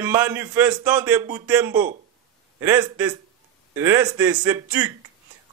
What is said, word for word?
manifestants de Butembo restent, restent sceptiques